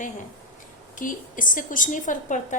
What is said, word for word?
हैं कि इससे कुछ नहीं फर्क पड़ता